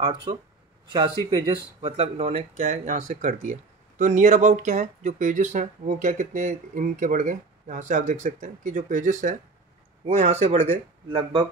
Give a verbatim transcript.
आठ सौ छियासी पेजेस मतलब इन्होंने क्या है यहाँ से कर दिया। तो नियर अबाउट क्या है जो पेजेस हैं वो क्या कितने इनके बढ़ गए, यहाँ से आप देख सकते हैं कि जो पेजेस है वो यहाँ से बढ़ गए लगभग